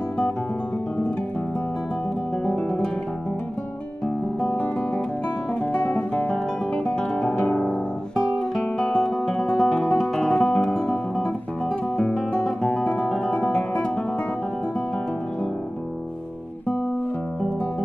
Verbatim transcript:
(no speech)